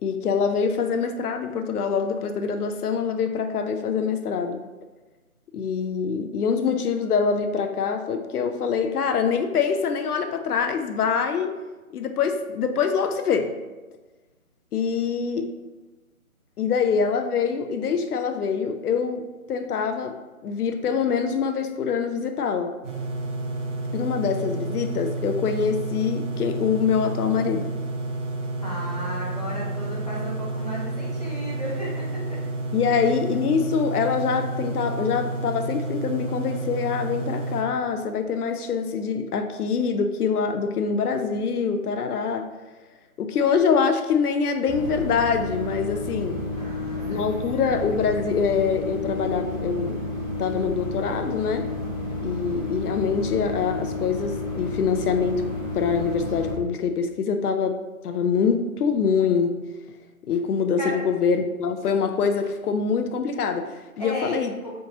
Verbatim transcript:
E que ela veio fazer mestrado em Portugal, logo depois da graduação, ela veio para cá, veio fazer mestrado. E, e um dos motivos dela vir para cá foi porque eu falei, cara, nem pensa, nem olha para trás, vai e depois, depois logo se vê. E, e daí ela veio, e desde que ela veio, eu tentava vir pelo menos uma vez por ano visitá-la. Numa dessas visitas, eu conheci quem, o meu atual marido. E aí, e nisso, ela já tentava, já estava sempre tentando me convencer, ah, vem pra cá, você vai ter mais chance de aqui do que lá, do que no Brasil, tarará. O que hoje eu acho que nem é bem verdade, mas assim, na altura o Brasil, é, eu trabalhava, eu estava no doutorado, né? E, e realmente a, as coisas e financiamento para a universidade pública e pesquisa estava tava muito ruim. E com mudança de governo, então foi uma coisa que ficou muito complicada. E é, eu falei...